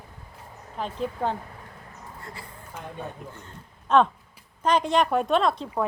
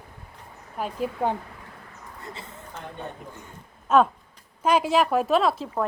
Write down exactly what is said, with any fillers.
ถ่ายคลิปก่อนอ้าวถ่ายก็ยากข่อยตัวเนาะคลิปข่อย